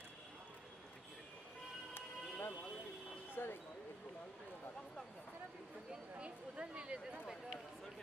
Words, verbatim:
Ma'am sir एक उधर ले लेते ना बेटर।